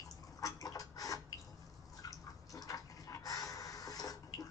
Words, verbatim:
(no speech)